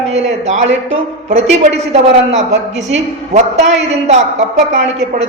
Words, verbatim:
ಮೇಲೆ ದಾಳಿಟ್ಟು ಪ್ರತಿಭಟಿಸಿದವರನ್ನ ಬಗ್ಗಿಸಿ ಒತ್ತಾಯದಿಂದ ಕಪ್ಪ ಕಾಣಿಕೆ ಪಡೆದು